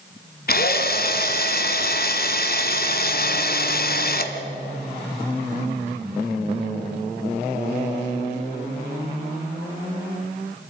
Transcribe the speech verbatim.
(no speech)